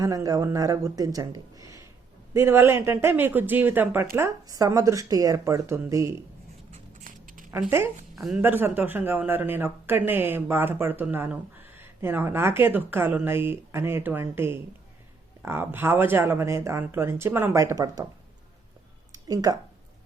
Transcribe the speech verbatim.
సహనంగా ఉన్నారా గుర్తించండి. దీనివల్ల ఏంటంటే మీకు జీవితం పట్ల సమదృష్టి ఏర్పడుతుంది. అంటే అందరూ సంతోషంగా ఉన్నారు, నేను ఒక్కడనే బాధపడుతున్నాను, నేను నాకే దుఃఖాలు ఉన్నాయి అనేటువంటి ఆ భావజాలం అనే దాంట్లో నుంచి మనం బయటపడతాం. ఇంకా